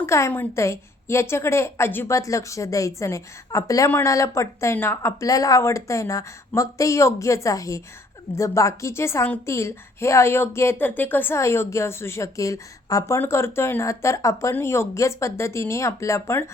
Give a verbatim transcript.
काय म्हणतंय याच्याकडे अजिबात लक्ष द्यायचं नाही. आपल्या मनाला पटतंय ना, आपल्याला आवडतंय ना, मग ते योग्यच आहे. ज बाकीचे सांगतील हे अयोग्य आहे तर ते कसं अयोग्य असू शकेल. आपण करतोय ना तर आपण योग्यच पद्धतीने आपलं आपण